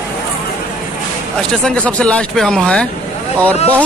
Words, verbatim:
station के सबसे last पे हम हैं और बहुत